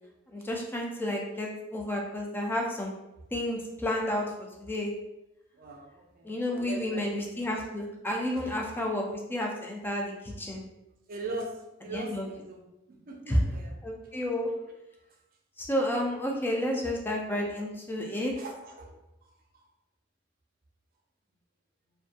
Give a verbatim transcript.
I'm just trying to like get over because I have some things planned out for today. You know, we women, we still have to, and even after work, we still have to enter the kitchen at a the end of to do. Yeah. Okay. So um okay, let's just dive right into it.